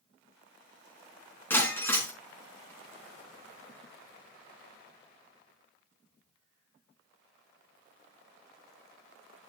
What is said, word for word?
(no speech)